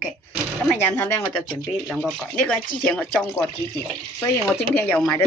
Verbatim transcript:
OK， 咁啊，然後咧我就準備兩個蓋，呢、這個之前我裝過幾條，所以我今天又買咗。